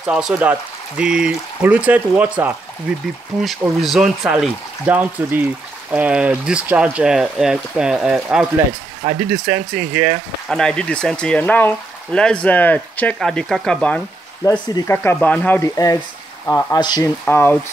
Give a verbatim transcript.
so that the polluted water will be pushed horizontally down to the uh, discharge uh, uh, uh, outlet. I did the same thing here, and I did the same thing here. Now let's uh, check at the kakaban. Let's see the kakaban, how the eggs are hatching out.